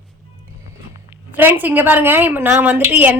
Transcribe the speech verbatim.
friends இங்கே பாருங்கள், இப்போ நான் வந்துட்டு எண்ணெய்